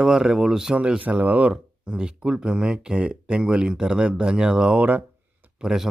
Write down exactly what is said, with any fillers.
Nueva revolución del Salvador. Discúlpenme que tengo el internet dañado ahora, por eso